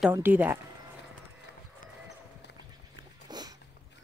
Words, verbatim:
Don't do that.